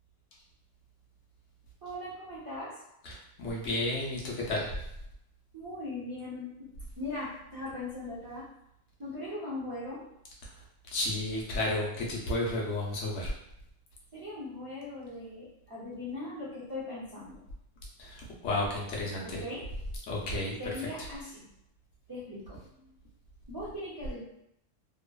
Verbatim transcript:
Hola, ¿cómo estás? Muy bien, ¿y tú qué tal? Muy bien. Mira, estaba pensando acá. ¿No querés jugar un juego? Sí, claro, ¿qué tipo de juego vamos a jugar? Sería un juego de adivinar lo que estoy pensando. Wow, qué interesante. ¿Ok? Ok, Sería perfecto. así. Te explico. Vos tenés que